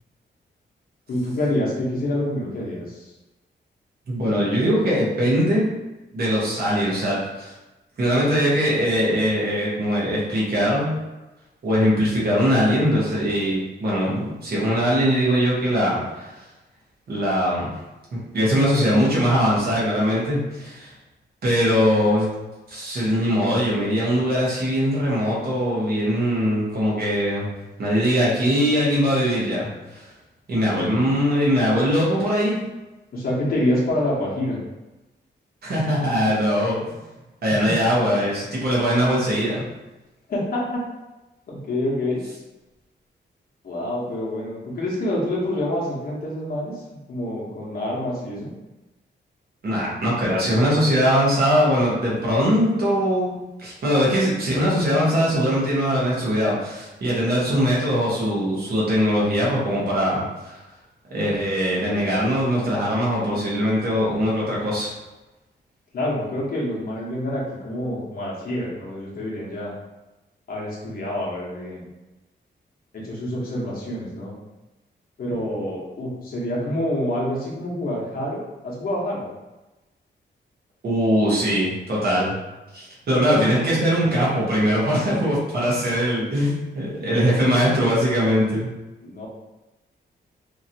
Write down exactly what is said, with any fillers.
¿Tú, tú qué harías? ¿Qué quisiera lo primero que harías? Bueno, yo digo que depende de los aliens. O sea, finalmente había que eh, eh, como explicar o ejemplificar un alien. Entonces, y bueno, si es un alien, yo digo yo que la, la, que es una sociedad mucho más avanzada, claramente. Pero, sin ni modo, yo me iría a un lugar así bien remoto, bien como que nadie diga aquí alguien va a vivir ya. Y me hago, el- me hago el loco por ahí. O sea, que te irías para La Guajira. No, allá no hay agua, ese tipo le ponen agua enseguida. Ok, ok. Wow, pero bueno. ¿Tú crees que nosotros le podríamos hacer frente a esos manes? Como con armas y eso. Nah, no creo. Si es una sociedad avanzada, bueno, de pronto. Bueno, es que si, si es una sociedad avanzada, seguramente no habrán estudiado y a tener sus métodos o su, su tecnología pues, como para eh, denegarnos nuestras armas o posiblemente o- una que otra cosa. Claro, no creo que los manes vengan aquí como, como a la ciega, creo. Ellos deberían ya haber estudiado, haber eh, hecho sus observaciones, ¿no? Pero uf, sería como algo así como jugar Halo. ¿Has jugado Halo? Uh, sí, total. Pero claro, tienes que ser un capo primero para, para ser el, el jefe maestro, básicamente. No.